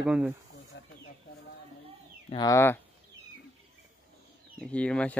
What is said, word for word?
कौन सा हाँ खीर में